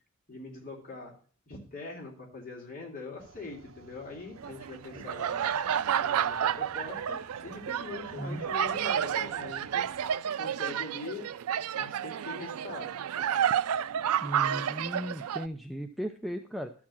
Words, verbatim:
de me deslocar externo para fazer as vendas, eu aceito, entendeu? Aí a gente vai pensar Mas eu já vai ser Entendi, perfeito, cara.